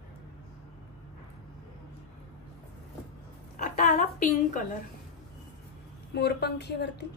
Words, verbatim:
आता आला pink colour मोरपंखीवरती.